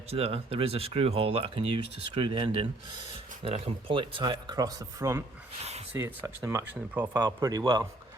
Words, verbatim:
there, there is a screw hole that I can use to screw the end in. Then I can pull it tight across the front. You see it's actually matching the profile pretty well.